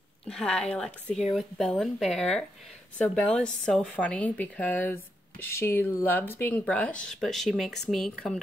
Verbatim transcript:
Hi, Alexa here with Belle and Bear. So Belle is so funny because she loves being brushed, but she makes me come